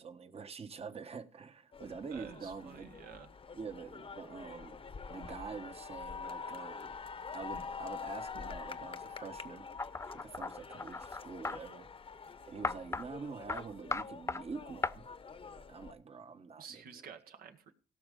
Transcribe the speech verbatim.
only versus each other, which I think is dumb. Funny, like, yeah, yeah, but, but um, the guy was saying like um, I would I was asking about like I was a freshman, like the first like week of school, or whatever, and he was like, "No, we don't have one, but you can make one." I'm like, bro, I'm not. Who's got time for